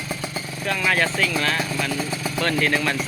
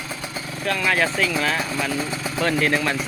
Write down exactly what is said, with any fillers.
เครื่องน่าจะซิ่งแล้วมันเบิ้ลทีนึงมัน